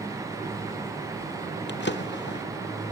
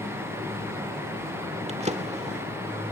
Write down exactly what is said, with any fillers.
(no speech)